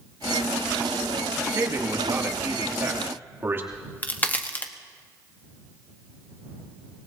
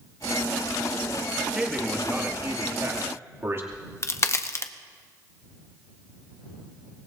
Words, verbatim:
Caving was not an easy task for his